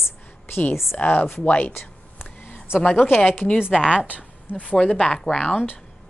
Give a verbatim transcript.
piece of white. So I'm like, okay, I can use that for the background.